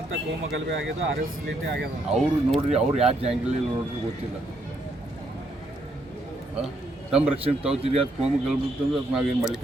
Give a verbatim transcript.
ಕೋಮಗಲಭೆ ಆಗಿದ್ದು R S S ಆಗ್ಯದ. ಅವರು ನೋಡ್ರಿ, ಅವ್ರು ಯಾವ ಜಾಂಗಲಲ್ಲಿ ನೋಡ್ರಿ ಗೊತ್ತಿಲ್ಲ. ತಮ್ಮ ರಕ್ಷಣೆ ತಗೋತೀರಿ, ಅದು ಕೋಮಗಲಭೆ ತಂದ್ರೆ ಅದು ನಾವೇನು ಮಾಡ್ಲಿಕ್ಕೆ